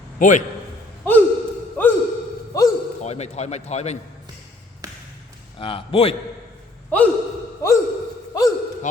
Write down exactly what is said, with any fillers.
Mùi. Ừ. Ừ. Ừ. Thôi mày, thôi mày, thôi mình. À, Mùi. Ừ. Ừ. Ừ.